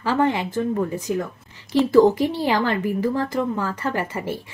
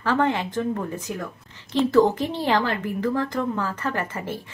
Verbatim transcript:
আমায় একজন বলেছিল, কিন্তু ওকে নিয়ে আমার বিন্দুমাত্র মাথা ব্যথা নেই।